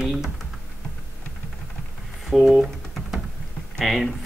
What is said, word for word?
three, four and